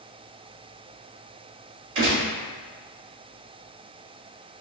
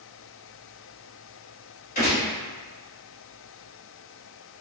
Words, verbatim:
(no speech)